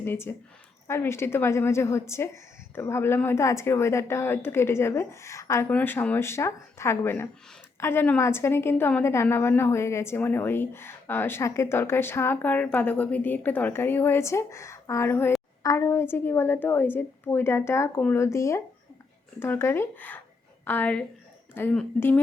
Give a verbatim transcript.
নিচে। আর বৃষ্টি তো মাঝে মাঝে হচ্ছে, তো ভাবলাম হয়তো আজকের ওয়েদারটা হয়তো কেটে যাবে, আর কোনো সমস্যা থাকবে না। আর যেন মাঝখানে কিন্তু আমাদের রান্নাবান্না হয়ে গেছে, মানে ওই শাকের তরকারি, শাক আর বাঁধাকপি দিয়ে একটা তরকারি হয়েছে, আর হয়ে আর হয়েছে কি বলো তো, ওই যে পুঁই ডাঁটা কুমড়ো দিয়ে তরকারি, আর ডিমের